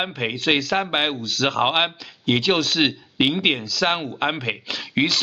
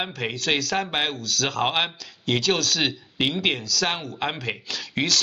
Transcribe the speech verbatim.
安培，所以三百五十毫安也就是 零点三五安培，于是